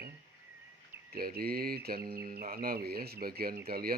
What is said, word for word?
teori dan maknawi ya. Sebagian kalian